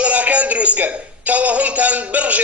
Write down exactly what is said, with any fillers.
براكان دروسكن توا هم تان برج